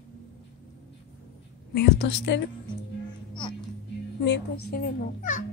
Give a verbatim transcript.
寝ようとしてる寝ようとしてるの